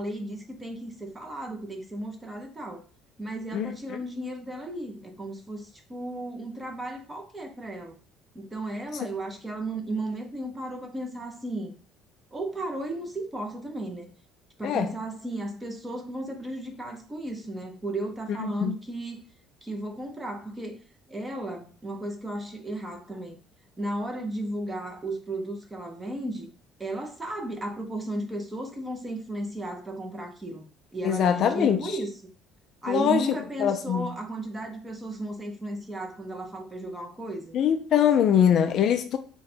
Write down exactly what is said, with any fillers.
A lei diz que tem que ser falado, que tem que ser mostrado e tal. Mas ela tá tirando o dinheiro dela ali. É como se fosse, tipo, um trabalho qualquer pra ela. Então ela, Sim. eu acho que ela não, em momento nenhum parou pra pensar assim... Ou parou e não se importa também, né? Pra é. pensar assim, as pessoas que vão ser prejudicadas com isso, né? Por eu estar tá falando uhum. que, que vou comprar. Porque ela, uma coisa que eu acho errado também, na hora de divulgar os produtos que ela vende, ela sabe a proporção de pessoas que vão ser influenciadas para comprar aquilo. E ela Exatamente. Com isso. Aí Lógico, nunca pensou ela... a quantidade de pessoas que vão ser influenciadas quando ela fala para jogar uma coisa? Então, menina, eles tu